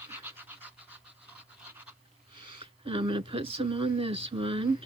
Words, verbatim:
And I'm going to put some on this one.